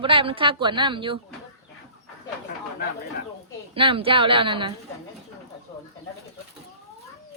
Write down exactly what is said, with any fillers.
บ่ได้มันค่ากวดน้ำอยู่น้ำเจ้าแล้วนั่นนะ